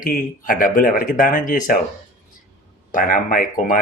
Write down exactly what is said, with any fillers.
ఆ డబ్బులు ఎవరికి దానం చేశావు? పనమ్మాయి కుమార్